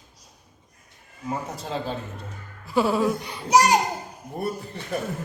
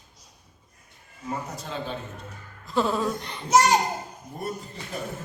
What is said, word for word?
মাথা ছাড়া গাড়ি এটা ভূত